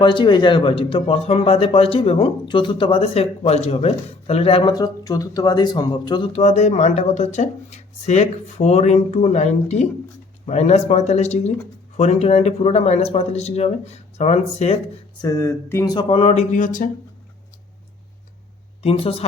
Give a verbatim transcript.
Positive, এই জায়গায় positive, তো প্রথম পাদে পজিটিভ এবং চতুর্থ পাদে সেক পজিটিভ হবে, তাহলে এটা একমাত্র চতুর্থ পাদেই সম্ভব। চতুর্থ পাদে মানটা কত হচ্ছে সেক ফোর ইন্টু নাইনটি মাইনাস পঁয়তাল্লিশ ডিগ্রি, ফোর ইন্টু নাইনটি পুরোটা মাইনাস পঁয়তাল্লিশ ডিগ্রি হবে, সমান সেক তিনশো পনেরো ডিগ্রি হচ্ছে তিনশো